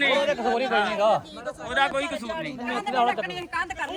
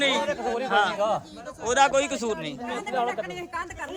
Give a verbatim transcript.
ਉਹਦਾ ਕੋਈ ਕਸੂਰ ਨਹੀਂ।